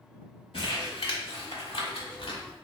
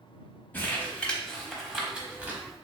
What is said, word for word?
(no speech)